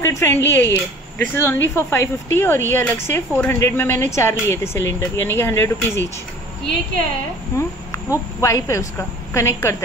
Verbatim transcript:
Pocket friendly है ये। This is only for five fifty और ये अलग से फोर हंड्रेड में मैंने चार लिए थे सिलेंडर, यानी कि हंड्रेड रुपीज ईच। ये क्या है? हुँ? वो पाइप है उसका, कनेक्ट करता है।